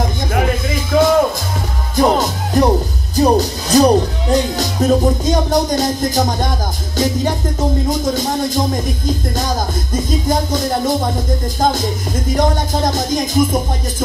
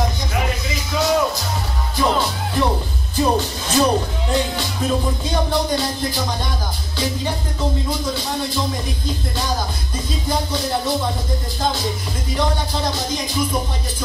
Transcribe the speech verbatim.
¡Dale, Cristo! Yo, yo, yo, yo, ey, pero ¿por qué aplauden a este camarada? Me tiraste dos minutos, hermano, y no me dijiste nada. Dijiste algo de la loba, no detestable. Le tiró a la cara a Padilla, incluso falleció.